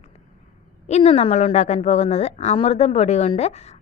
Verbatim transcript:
ഇന്ന് നമ്മൾ ഉണ്ടാക്കാൻ പോകുന്നത് അമൃതം പൊടി കൊണ്ട്